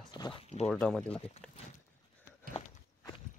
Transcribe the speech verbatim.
बोर्डामधील भेट